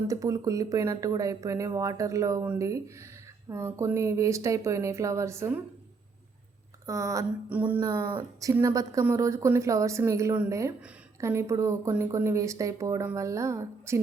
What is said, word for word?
బంతిపూలు కుళ్ళిపోయినట్టు కూడా అయిపోయినాయి, వాటర్లో ఉండి కొన్ని వేస్ట్ అయిపోయినాయి ఫ్లవర్స్. మొన్న చిన్న బతుకమ్మ రోజు కొన్ని ఫ్లవర్స్ మిగిలి ఉండే, కానీ ఇప్పుడు కొన్ని కొన్ని వేస్ట్ అయిపోవడం వల్ల చిన్న